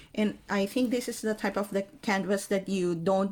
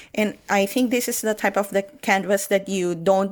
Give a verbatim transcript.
And I think this is the type of the canvas that you don't